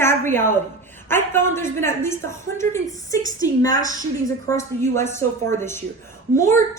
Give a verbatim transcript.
sad reality. I found there's been at least one hundred sixty mass shootings across the U S so far this year. More